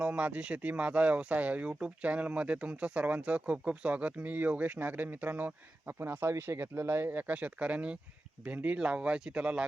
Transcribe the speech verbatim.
माझी शेती माझा व्यवसाय या यूट्यूब चॅनलमध्ये तुमचं सर्वांचं खूप खूप स्वागत। मी योगेश नागरे। मित्रांनो, आपण असा विषय घेतलेला आहे, एका शेतकऱ्यांनी भेंडी लावायची त्याला लाग